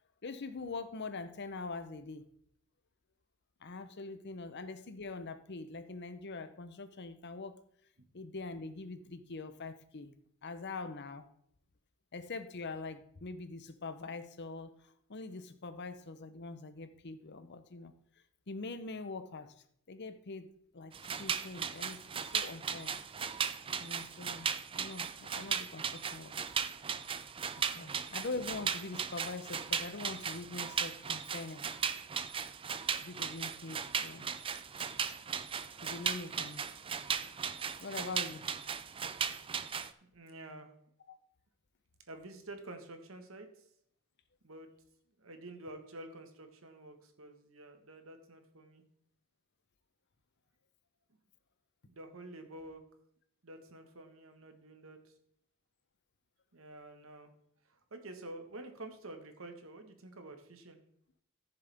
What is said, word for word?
Those people work more than ten hours a day. Absolutely not. And they still get underpaid. Like in Nigeria, construction, you can work a day and they give you three k or five k. As how now? Except you are like maybe the supervisor. Only the supervisors are the ones that get paid well. But you know, the main main workers, they get paid like insane. And it's so unfair. You know, so I know I cannot do construction work. I don't even want to be the supervisor because I don't want to witness such unfairness. People being paid to, to the minute. What about you? Yeah, I visited construction sites, but I didn't do actual construction works because yeah, that, that's not for me. The whole labor work, that's not for me. I'm not doing that. Yeah, no. Okay, so when it comes to agriculture, what do you think about fishing?